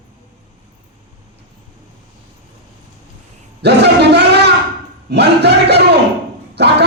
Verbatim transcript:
जसं दुधाला मंथन करून